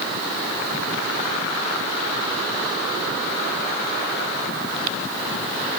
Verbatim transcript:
(no speech)